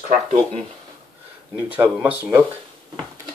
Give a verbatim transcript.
Cracked open a new tub of muscle milk.